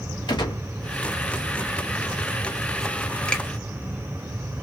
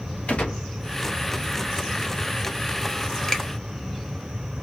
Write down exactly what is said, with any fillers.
(no speech)